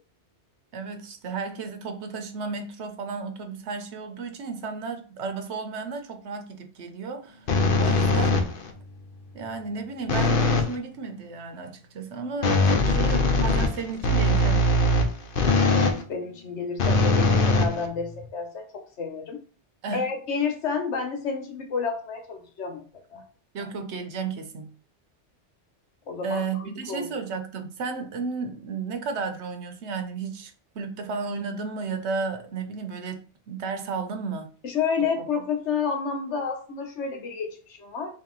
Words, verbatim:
Evet, işte herkese toplu taşıma, metro falan, otobüs, her şey olduğu için insanlar, arabası olmayanlar çok rahat gidip geliyor. O yüzden yani ne bileyim, ben çok hoşuma gitmedi yani açıkçası, ama gittiğinde zaten senin için de yeter. Evet, benim için gelirsen ve beni kenardan desteklersen çok sevinirim. Eğer gelirsen ben de senin için bir gol atmaya çalışacağım mutlaka. Yok yok, geleceğim kesin. O zaman Ee, bir de harika şey olur. soracaktım. Sen n- ne kadardır oynuyorsun? Yani hiç kulüpte falan oynadın mı, ya da ne bileyim böyle ders aldın mı? Şöyle Futbolda. profesyonel anlamda aslında şöyle bir geçmişim var.